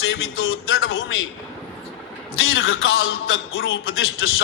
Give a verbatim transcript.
सेवितो दृढ़ भूमि, दीर्घ काल तक गुरु उपदिष्ट